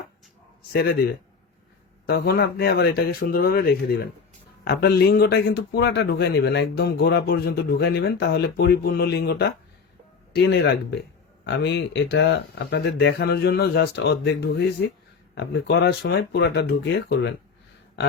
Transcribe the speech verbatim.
ছেড়ে দিবে, তখন আপনি আবার এটাকে সুন্দরভাবে রেখে দিবেন। আপনার লিঙ্গটা কিন্তু পুরাটা ঢুকাই নেবেন, একদম গোড়া পর্যন্ত ঢুকাই নেবেন, তাহলে পরিপূর্ণ লিঙ্গটা টেনে রাখবে। আমি এটা আপনাদের দেখানোর জন্য জাস্ট অর্ধেক ঢুকিয়েছি, আপনি করার সময় পুরাটা ঢুকিয়ে করবেন।